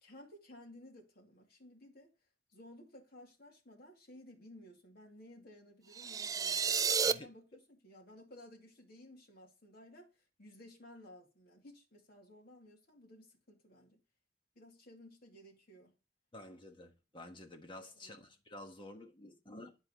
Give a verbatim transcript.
kendi kendini de tanımak. Şimdi bir de zorlukla karşılaşmadan şeyi de bilmiyorsun. Ben neye dayanabilirim, neye dayanabilirim. Bakıyorsun ki ya ben o kadar da güçlü değilmişim aslında, yüzleşmen lazım. Yani hiç mesela zorlanmıyorsan bu da bir sıkıntı bence. Biraz challenge da gerekiyor. Bence de. Bence de biraz challenge, biraz zorluk insanı